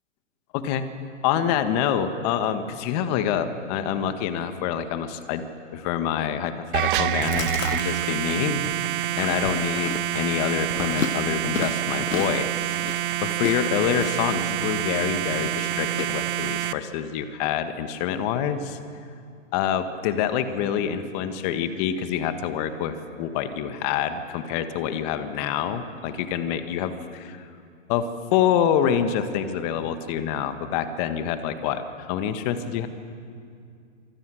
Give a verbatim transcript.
Okay. On that note, um, 'cause you have, like, a I I'm lucky enough where, like, I'm a s I for my hypothetical band to just be me, and I don't need any other equipment other than just my voice. But for your earlier songs, you were very, very restricted with the resources you had instrument-wise. Uh, did that, like, really influence your EP 'cause you had to work with what you had compared to what you have now? Like, you can make you have a full range of things available to you now, but back then you had, like, what? How many instruments did you ha